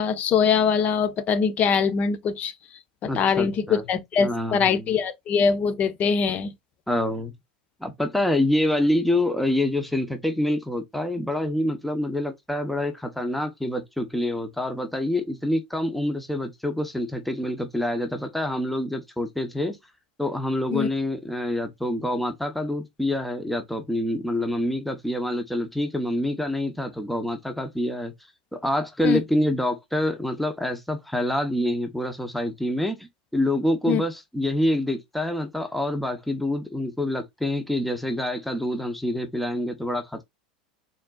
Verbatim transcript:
सोया वाला और पता नहीं क्या आलमंड कुछ बता अच्छा रही थी, अच्छा। कुछ ऐसे ऐसी हाँ वैरायटी आती है वो देते हैं। हाँ। अब पता है ये वाली जो ये जो सिंथेटिक मिल्क होता है ये बड़ा ही मतलब मुझे लगता है बड़ा ही खतरनाक ही बच्चों के लिए होता है। और बताइए इतनी कम उम्र से बच्चों को सिंथेटिक मिल्क पिलाया जाता है। पता है हम लोग जब छोटे थे तो हम लोगों हम्म। ने अ, या तो गौ माता का दूध पिया है या तो अपनी मतलब मम्मी का पिया। मान लो चलो ठीक है मम्मी का नहीं था तो गौ माता का पिया है। तो आजकल हम्म। लेकिन ये डॉक्टर मतलब ऐसा फैला दिए हैं पूरा सोसाइटी में कि लोगों को हम्म। बस यही एक दिखता है मतलब। और बाकी दूध उनको लगते हैं कि जैसे गाय का दूध हम सीधे पिलाएंगे तो बड़ा